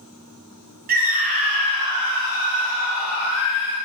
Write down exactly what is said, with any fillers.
(no speech)